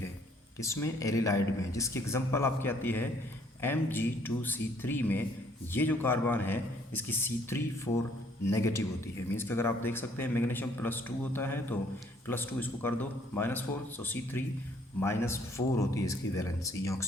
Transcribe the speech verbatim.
है, किसमें, एरिलाइड में, जिसकी एग्जांपल आपकी आती है M G to C three में। ये जो कार्बन है इसकी सी थ्री फोर नेगेटिव होती है, मीन्स कि अगर आप देख सकते हैं मैग्नीशियम प्लस टू होता है तो प्लस टू इसको कर दो माइनस फोर, सो सी थ्री माइनस फोर होती है इसकी वैलेंसी।